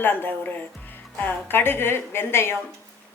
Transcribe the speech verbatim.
அந்த ஒரு கடுகு, வெந்தயம்,